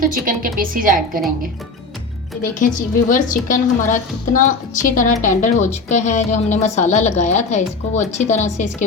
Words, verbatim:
तो चिकन के PCs add करेंगे। ये देखिए व्यूअर्स, चिकन हमारा कितना अच्छी तरह टेंडर हो चुका है। जो हमने मसाला लगाया था इसको, वो अच्छी तरह से इसके